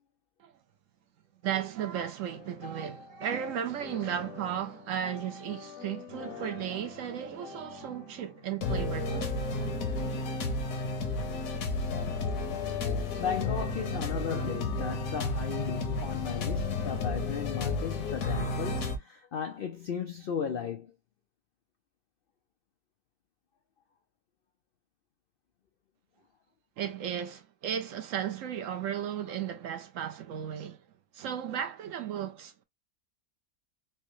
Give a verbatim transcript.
That's the best way to do it. I remember in Bangkok, I just ate street food for days and it was all so cheap and flavorful. Bangkok is another place that's the high on my list. The vibrant markets, the temples, and it seems so alive. It is. It's a sensory overload in the best possible way. So back to the books.